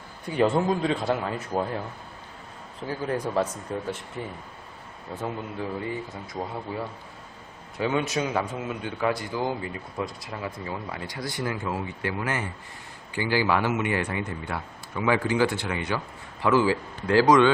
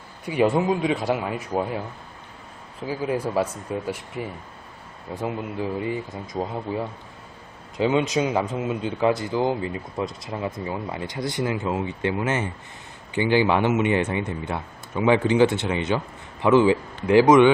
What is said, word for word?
특히 여성분들이 가장 많이 좋아해요. 소개글에서 말씀드렸다시피 여성분들이 가장 좋아하고요. 젊은층 남성분들까지도 미니쿠퍼 차량 같은 경우는 많이 찾으시는 경우이기 때문에 굉장히 많은 문의가 예상이 됩니다. 정말 그림 같은 차량이죠. 바로 외, 내부를